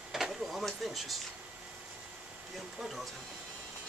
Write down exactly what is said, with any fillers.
Why do all my things just be on point all the time?